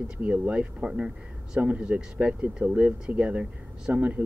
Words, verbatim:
to be a life partner, someone who's expected to live together, someone who